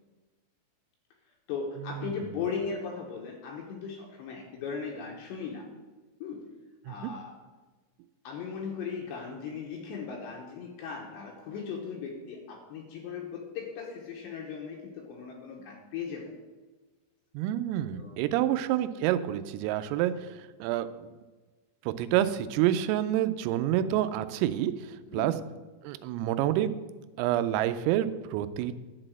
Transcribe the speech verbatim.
তো আপনি যে বোরিং এর কথা বললেন, আমি কিন্তু সবসময় একই ধরনের গান শুনি না। হুম? হু, আ হু। আমি মনে করি গান যিনি লিখেন বা গান যিনি গান তারা খুবই চতুর ব্যক্তি। আপনি জীবনের প্রত্যেকটা সিচুয়েশন এর জন্যই কিন্তু কোন না কোন গান পেয়ে যাবেন। হুম, তো এটা অবশ্য আমি খেয়াল করেছি যে আসলে আ প্রতিটা সিচুয়েশন এর জন্যে তো আছেই। হুম, প্লাস উম মোটামুটি আ লাইফের প্রতি